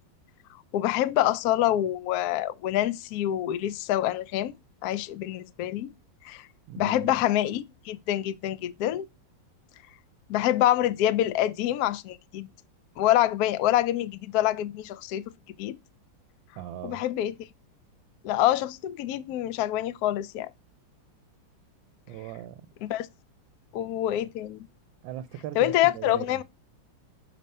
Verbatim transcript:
وبحب أصالة و... ونانسي وإليسا وأنغام، عشق بالنسبة لي. بحب حماقي جدا جدا جدا. بحب عمرو دياب القديم عشان الجديد ولا عجبني، ولا عجبني الجديد، ولا عجبني شخصيته في الجديد. اه. وبحب ايه تاني؟ لا اه شخصيته الجديد مش عجباني خالص يعني. هو بس. وايه تاني؟ انا طب افتكرت انت ايه اسمه اكتر اغنية؟ دلوقتي.